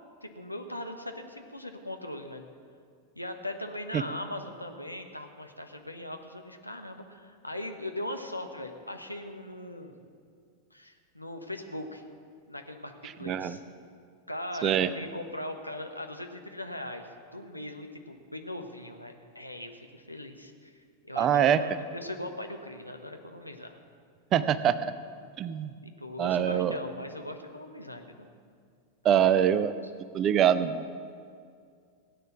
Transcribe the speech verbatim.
Tipo, o meu tava dando setenta e cinco por cento o controle, velho. E até também na Amazon também, tava com as taxas bem altas, eu disse, caramba. Aí eu dei uma sorte, velho. Achei no, no Facebook, naquele Aham, Marketplace. Cara, sei. consegui comprar o cara a duzentos e trinta reais. Tu mesmo, tipo, bem novinho, velho. É, eu fiquei feliz. Eu Ah, agora é, cara. começou igual o pai do Cris, adoro economizar. Tipo, eu Ah, gosto de eu, carro, mas eu gosto de economizar, entendeu? ah, eu, eu tô ligado, mano.